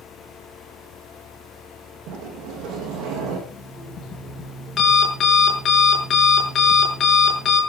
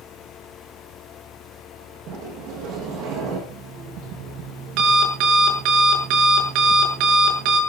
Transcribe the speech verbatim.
(no speech)